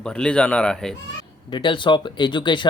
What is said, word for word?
भरले जाणार आहेत. Details of education